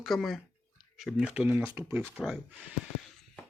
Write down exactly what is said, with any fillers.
щоб ніхто не наступив з краю.